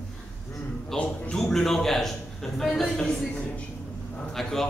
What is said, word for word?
Donc, double langage. D'accord ?